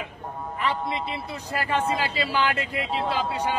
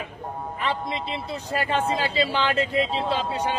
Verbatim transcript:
আপনি কিন্তু শেখ হাসিনাকে মা ডেকে কিন্তু আপনি